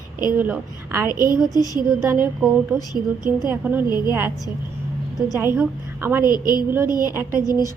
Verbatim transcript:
এগুলো। আর এই হচ্ছে সিঁদুরদানের কৌটো, সিঁদুর কিন্তু এখনও লেগে আছে। তো যাই হোক, আমার এইগুলো নিয়ে একটা জিনিস